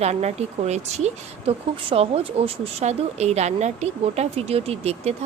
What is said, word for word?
রান্নাটি করেছি। তো খুব সহজ ও সুস্বাদু এই রান্নাটি, গোটা ভিডিওটি দেখতে থাকুন।